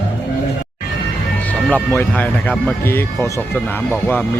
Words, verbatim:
สำหรับมวยไทยนะครับเมื่อกี้โฆษกสนามบอกว่ามี